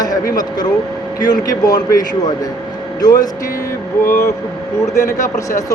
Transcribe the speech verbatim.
Heavy मत करो कि उनकी बोन पे इशू आ जाए। जो इसकी वो फूड देने का प्रोसेस